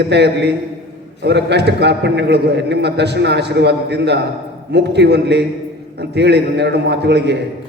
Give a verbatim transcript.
ಇರಲಿ, ಅವರ ಕಷ್ಟ ಕಾರ್ಪಣ್ಯಗಳಿಗೂ ನಿಮ್ಮ ದರ್ಶನ ಆಶೀರ್ವಾದದಿಂದ ಮುಕ್ತಿ ಹೊಂದಲಿ ಅಂತೇಳಿ ನನ್ನೆರಡು ಮಾತುಗಳಿಗೆ